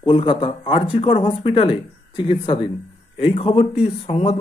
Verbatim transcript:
কলকাতার আরজিকর হসপিটালে চিকিৎসাধীন। এই খবরটি সংবাদ